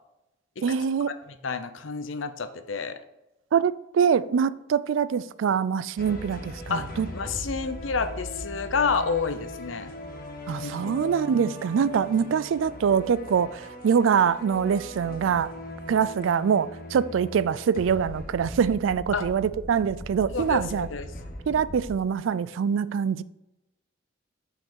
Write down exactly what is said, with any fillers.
いえくつとかえ。みたいな感じになっちゃってて。それって、マットピラティスか、マシンピラティスか、あ、どマシンピラティスが多いですね。あ、うん。そうなんですか。なんか昔だと結構ヨガのレッスンが、クラスがもうちょっと行けばすぐヨガのクラスみたいなこと言わあ、れてたんですけど、そうですそう今はじゃあ、です。ピラティスもまさにそんな感じ。